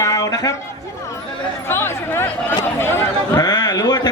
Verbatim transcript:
เปล่านะครับอ่าหรือว่าจะ